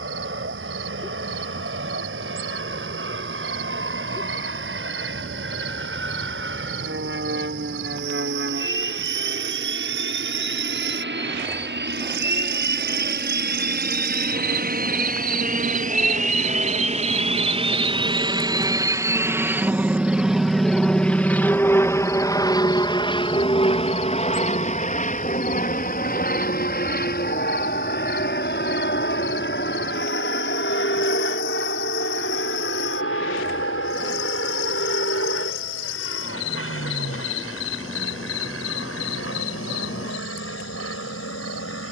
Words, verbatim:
(no speech)